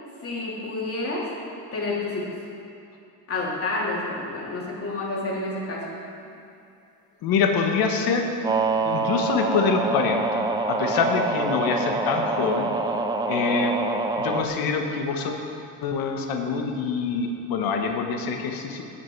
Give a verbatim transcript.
Si pudieras tener tus hijos, adoptarlos, no sé cómo vas a hacer en ese caso. Mira, podría ser incluso después de los cuarenta, a pesar de que no voy a ser tan joven. Eh, yo considero que gozo de buena salud y, bueno, ayer volví a hacer ejercicio.